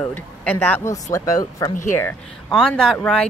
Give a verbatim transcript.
and that will slip out from here. On that ride